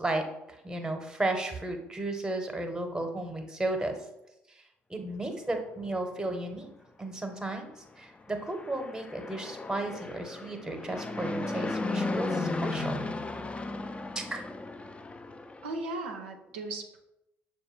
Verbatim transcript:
like, you know, fresh fruit juices or local homemade sodas. It makes the meal feel unique, and sometimes the cook will make a dish spicy or sweeter just for your taste, which feels special. Oh yeah, those